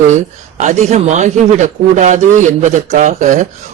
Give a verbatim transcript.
அதிகமாகிவிடக் கூடாது என்பதற்காக